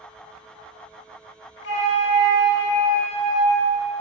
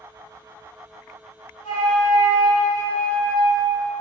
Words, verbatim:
(no speech)